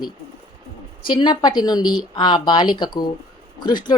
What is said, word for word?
చిన్నప్పటి నుండి ఆ బాలికకు కృష్ణుడు